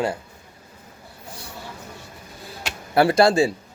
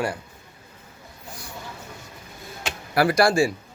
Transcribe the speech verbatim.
না, আপনি টান দেন।